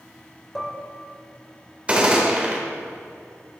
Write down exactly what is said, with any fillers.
(no speech)